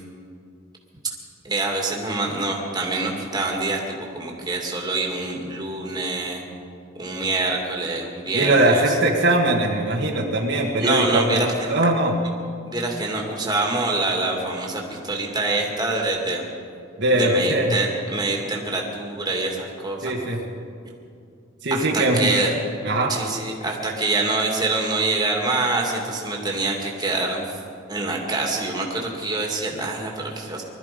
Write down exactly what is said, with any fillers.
Eh, a veces no, ma- no, también nos quitaban días tipo como que solo ir un lunes, un miércoles, un Y lo de viernes. hacerte exámenes, me imagino, también No, no, vieras periódicamente. que, No, no, vieras que no, usábamos la, la famosa pistolita esta de, de, de de medir, te- que... medir temperatura y esas cosas. Sí, sí. Sí, sí, Hasta que, que... sí, Ajá. sí, hasta que ya no hicieron no llegar más, y entonces me tenía que quedar en la casa. Y yo me acuerdo que yo decía, nada, pero qué